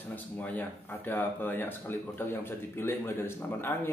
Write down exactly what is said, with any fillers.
Senang semuanya. Ada banyak sekali produk yang bisa dipilih, mulai dari senapan angin,